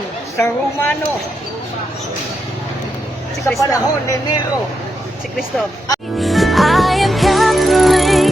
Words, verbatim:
Sa Romano. Si sa panahon ni Nero. Si Cristo. I am Catholic.